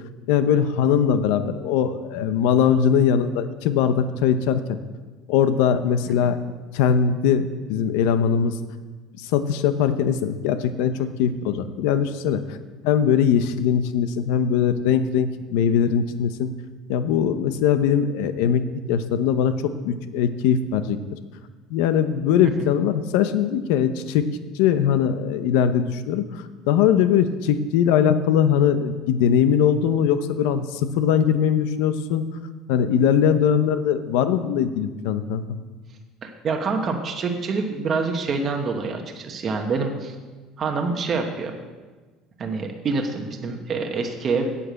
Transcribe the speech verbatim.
Yani böyle hanımla beraber o e, manavcının yanında iki bardak çay içerken orada mesela kendi bizim elemanımız satış yaparken izlemek gerçekten çok keyifli olacaktır. Yani düşünsene, hem böyle yeşilliğin içindesin hem böyle renk renk meyvelerin içindesin. Ya bu mesela benim e, emeklilik yaşlarında bana çok büyük e, keyif verecektir. Yani böyle bir plan var. Sen şimdi dedin ki e, çiçekçi hani e, ileride düşünüyorum. Daha önce böyle çiçekçiyle alakalı hani bir deneyimin oldu mu, yoksa böyle hani sıfırdan girmeyi mi düşünüyorsun? Hani ilerleyen dönemlerde var mı bununla ilgili bir planın kanka? Ya kankam, çiçekçilik birazcık şeyden dolayı açıkçası. Yani benim hanım şey yapıyor. Hani bilirsin bizim e, eski ev